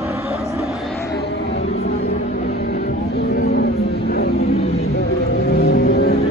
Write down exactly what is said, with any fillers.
(no speech)